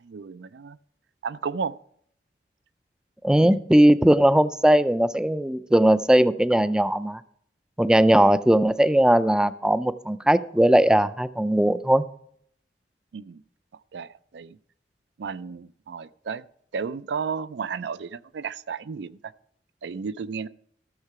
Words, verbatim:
người mà nó ấm cúng không? Ừ, thì thường là homestay thì nó sẽ thường là xây một cái nhà nhỏ mà một nhà nhỏ thường là sẽ là, là có một phòng khách với lại à, hai phòng ngủ thôi. Ừ, ok. Thì mình hồi tới kiểu có ngoài Hà Nội thì nó có cái đặc sản gì không ta? Tại vì như tôi nghe